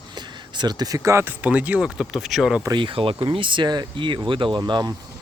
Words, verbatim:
сертифікат в понеділок, тобто вчора приїхала комісія і видала нам